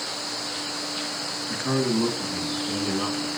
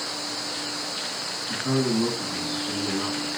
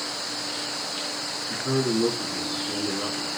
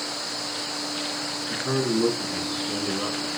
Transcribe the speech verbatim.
I can't even look at you standing up.